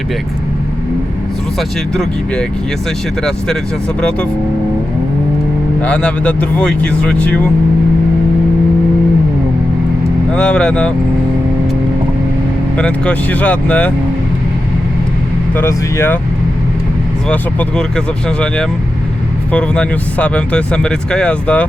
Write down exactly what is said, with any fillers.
bieg. Zwrócacie drugi bieg. Jesteście teraz cztery tysiące obrotów. A nawet do dwójki zrzucił. No dobra, no. Prędkości żadne. To rozwija. Zwłaszcza pod górkę z obciążeniem. W porównaniu z Saabem to jest amerycka jazda.